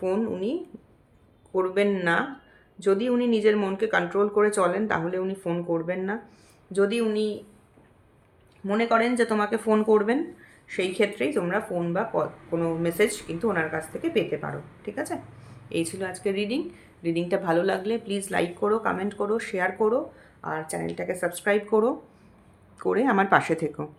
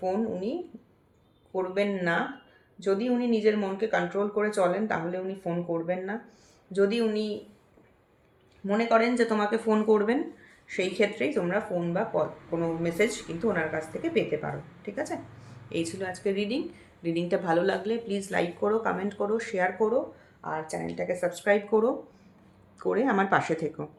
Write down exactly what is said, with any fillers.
Phone উনি করবেন না। যদি উনি নিজের মনকে কন্ট্রোল করে চলেন তাহলে উনি ফোন করবেন না। যদি উনি মনে করেন যে তোমাকে ফোন করবেন, সেই ক্ষেত্রেই তোমরা ফোন বা কোনো মেসেজ কিন্তু ওনার কাছ থেকে পেতে পারো। ঠিক আছে, এই ছিল আজকের রিডিং। রিডিংটা ভালো লাগলে প্লিজ লাইক করো, কমেন্ট করো, শেয়ার করো আর চ্যানেলটাকে সাবস্ক্রাইব করো করে আমার পাশে থেকো।